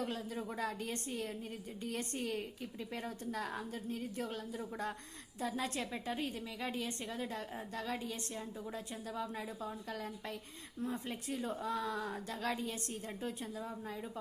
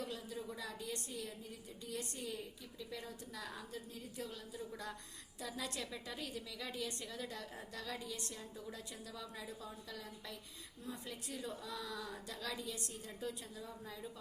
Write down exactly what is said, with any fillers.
నిరుద్యోగులందరూ కూడా డిఎస్సి డిఎస్సికి ప్రిపేర్ అవుతున్న అందరు నిరుద్యోగులందరూ కూడా ధర్నా చేపట్టారు. ఇది మెగా డిఎస్సి కాదు, దగా డిఎస్సి అంటూ కూడా చంద్రబాబు నాయుడు పవన్ కళ్యాణ్ పై ఫ్లెక్సీలో దగా డిఎస్సి ఇదంటూ చంద్రబాబు నాయుడు